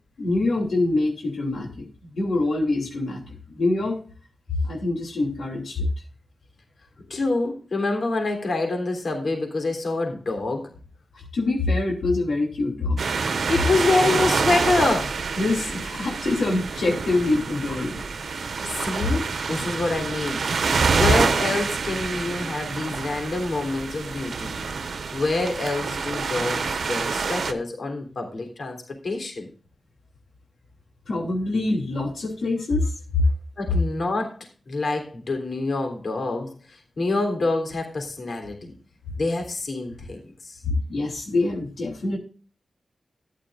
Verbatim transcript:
New York didn't make you dramatic. You were always dramatic. New York, I think, just encouraged it. True. Remember when I cried on the subway because I saw a dog? To be fair, it was a very cute dog. It was wearing a sweater. This that is objectively adorable. See, this is what I mean. Where else can you have these random moments of beauty? Where else do dogs wear sweaters on public transportation? Probably lots of places. But not like the New York dogs. New York dogs have personality. They have seen things. Yes, they have definite